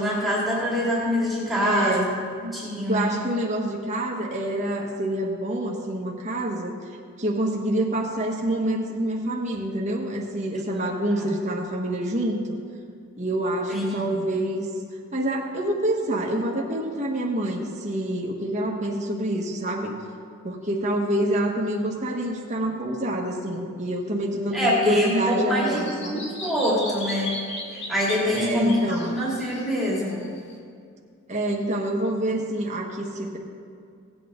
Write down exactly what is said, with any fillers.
Na casa dá pra levar comida de casa, tinha, Eu acho né? que o negócio de casa era, seria bom, assim, uma casa que eu conseguiria passar esse momento assim, com minha família, entendeu? Esse, essa bagunça de estar na família junto. E eu acho que Sim. talvez. Mas ah, eu vou pensar, eu vou até perguntar à minha mãe se o que que ela pensa sobre isso, sabe? Porque talvez ela também gostaria de ficar numa pousada, assim. E eu também tô dando É, porque aí é um prioridade pouco a mais ela, de sabe? conforto, né? Aí depende É, como que tá o então. financeiro mesmo. É, então, eu vou ver assim, aqui se